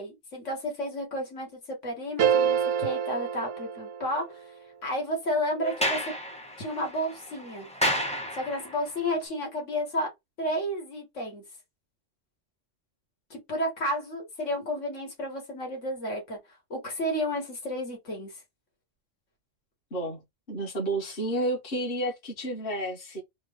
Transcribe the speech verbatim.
Então você fez o reconhecimento do seu perímetro, não sei o que, tal, tal, pipipó. Aí você lembra que você tinha uma bolsinha. Só que nessa bolsinha tinha, cabia só três itens. Que por acaso seriam convenientes para você na área deserta. O que seriam esses três itens? Bom, nessa bolsinha eu queria que tivesse